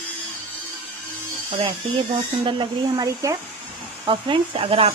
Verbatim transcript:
और ऐसे ये बहुत सुंदर लग रही है हमारी कैप। और फ्रेंड्स, अगर आप